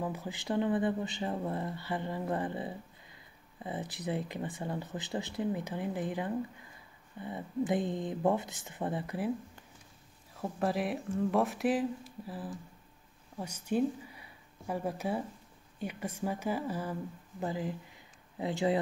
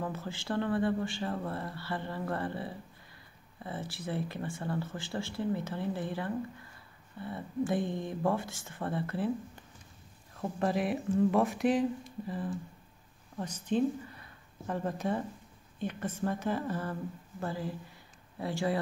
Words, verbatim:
هم خوشتان آمده باشه و هر رنگ و هر چیزایی که مثلا خوش داشتین میتونین در این رنگ در این بافت استفاده کنین. خب برای بافت آستین البته این قسمت برای جای